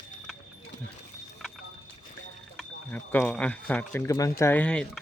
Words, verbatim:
ครับก็อ่ะฝากเป็นกำลังใจให้